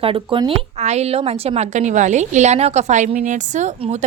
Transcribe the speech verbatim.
కడుక్కొని ఆయిల్లో మంచిగా మగ్గనివ్వాలి. ఇలానే ఒక ఫైవ్ మినిట్స్ మూత